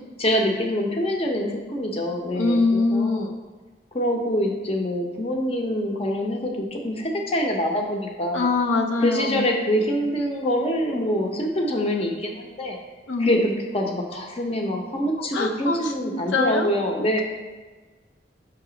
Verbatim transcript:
제가 느끼는 건 표면적인 슬픔이죠. 네. 그래서 음. 그러고 이제 뭐 부모님 관련해서도 쪼끔 세대 차이가 나다 보니까 아 그 맞아요. 시절에 그 힘든 거를 뭐 슬픈 장면이 있긴 한데 그게 음. 그렇게까지 막 가슴에 막 사무치고 아 그러지는 진짜요? 않더라고요. 네.